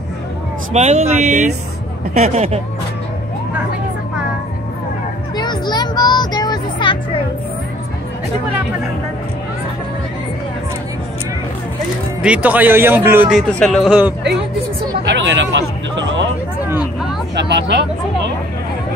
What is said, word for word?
Smile, Elise! There was limbo, there was a sack race. Dito kayo, yung blue dito sa loob. Ano nga napasok niyo sa loob? Hmm. Napasok? Oh.